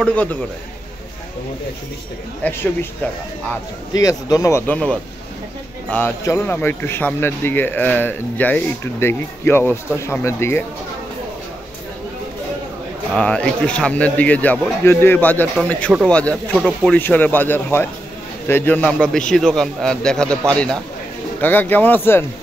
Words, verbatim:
কত করে? একশো বিশ টাকা। আচ্ছা ঠিক আছে, ধন্যবাদ ধন্যবাদ। আর চলুন আমরা একটু সামনের দিকে যাই, একটু দেখি কি অবস্থা সামনের দিকে। একটু সামনের দিকে যাব, যদিও এই বাজারটা অনেক ছোটো বাজার, ছোট পরিসরের বাজার হয়, সেই জন্য আমরা বেশি দোকান দেখাতে পারি না। কাকা কেমন আছেন?